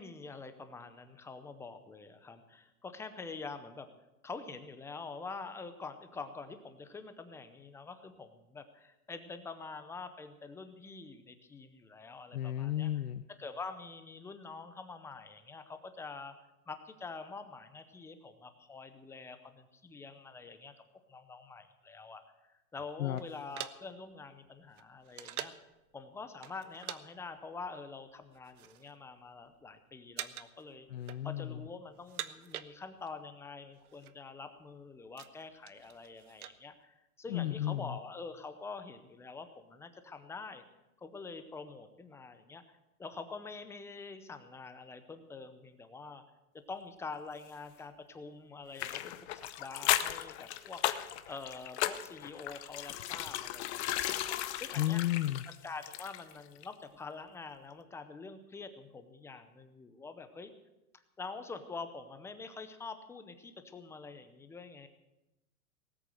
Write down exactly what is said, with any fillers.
มีอะไรประมาณนั้นเขามาบอกเลยอะครับก็แค่พยายามเหมือนแบบเขาเห็นอยู่แล้วอะว่าเออก่อนก่อนก่อนที่ผมจะขึ้นมาตำแหน่งนี้เนาะก็คือผมแบบเป็นเป็นประมาณว่าเป็นเป็นรุ่นพี่อยู่ในทีมอยู่แล้วอะไรอืประมาณเนี้ยถ้ามเกิดว่ามีมีรุ่นน้องเข้ามาใหม่อย่างเงี้ยเขาก็จะมักที่จะมอบหมายหน้าที่ให้ผมอะคอยดูแลคอยเป็นพี่เลี้ยงอะไรอย่างเงี้ยกับพวกน้องๆใหม่อยู่แล้วอะแล้วครับเวลาเพื่อนร่วมงานมีปัญหาอะไรอย่างเงี้ย ผมก็สามารถแนะนำให้ได้เพราะว่าเออเราทำงานอยู่เนี่ยมามาหลายปีแล้วเนาะก็เลยอืพอจะรู้ว่ามมันต้องมีขั้นตอนยังไงมันควรจะรับมือหรือว่าแก้ไขอะไรยังไงอย่างเงี้ยซึ่งอือย่างที่เขามบอกอะๆเออเขาก็เห็นอยู่แล้วว่าผมอะน่าจะทำได้เขาก็เลยโพรโมตขึ้นมาอย่างเงี้ยแล้วเขาก็ไม่ไม่ได้สั่งงานอะไรเพิ่มเติมเพียงแต่ว่าจะต้องมีการรายงานการประชุมอะไรอย่างเงี้ยทุกๆสัปดาห์ให้กับพวกเอ่อพวกซีอีโอเขารับทราบอะไรอย่างเงี้ยซึ่งอัอืนเนี้ย มมันกลายเป็นว่ามันมันนอกจากภาระงานแล้วมันกลายเป็นเรื่องเครียดของผมอีกอย่างหนึ่งอยู่ว่าแบบเฮ้ยแล้วส่วนตัวผมอะไม่ไม่ค่อยชอบพูดในที่ประชุมอะไรอย่างงี้ด้วยไง